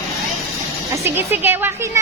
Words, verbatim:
Ah, sige, sige, waki na.